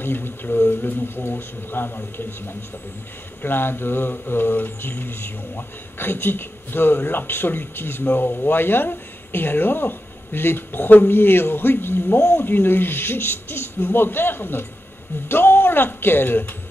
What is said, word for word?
Hollywood, le, le nouveau souverain dans lequel les humanistes avaient mis plein de euh, d'illusions, hein. Critique de l'absolutisme royal, et alors les premiers rudiments d'une justice moderne dans laquelle